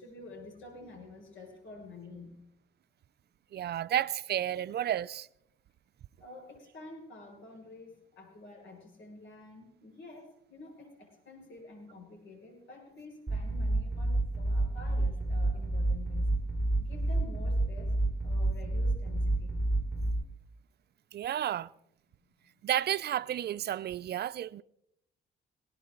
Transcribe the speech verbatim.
disturbing animals just for money. Yeah, that's fair. And what else? Uh, expand park boundaries, acquire adjacent land. Yes, you know, it's expensive and complicated, but we spend money on far, far less uh, important things. Give them more space, uh, reduce density. Yeah, that is happening in some areas. It-